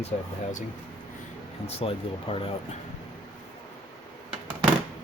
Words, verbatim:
inside the housing and slide the little part out.